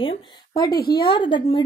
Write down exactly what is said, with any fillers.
But here that middle